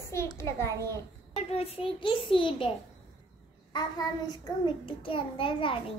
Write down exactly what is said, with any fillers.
Seed लगानी है। तो तुलसी की सीड है। अब हम इसको मिट्टी के अंदर डालेंगे।